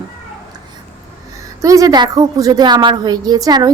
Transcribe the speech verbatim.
তো এই যে দেখো পুজো দেওয়া আমার হয়ে গিয়েছে। আর